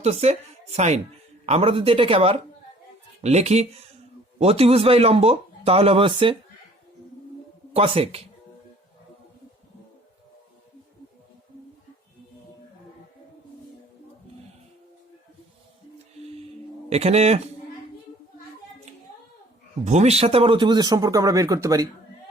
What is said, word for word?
হচ্ছে সাইন। আমরা যদি এটাকে আবার লিখি অতিভুজ বাই লম্ব তাহলে হবে হচ্ছে কসেক। এখানে ভূমির সাথে আবার অতিভুজের সম্পর্ক আমরা বের করতে পারি।